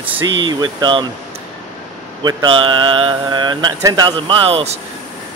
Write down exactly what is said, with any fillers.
See with um with uh ten thousand miles,